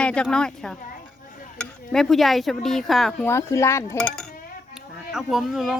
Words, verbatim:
แม่จักน้อยค่ะแม่ผู้ใหญ่สวัสดีค่ะหัวคือล้านแท้เอาผมดูลง